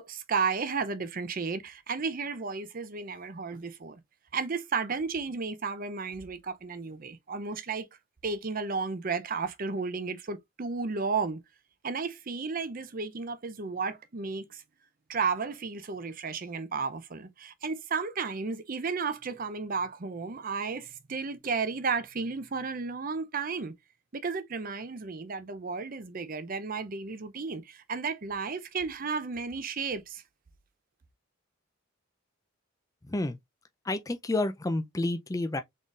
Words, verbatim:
sky has a different shade, and we hear voices we never heard before. And this sudden change makes our minds wake up in a new way, almost like taking a long breath after holding it for too long. And I feel like this waking up is what makes travel feel so refreshing and powerful. And sometimes, even after coming back home, I still carry that feeling for a long time because it reminds me that the world is bigger than my daily routine and that life can have many shapes. Hmm. I think you are completely right.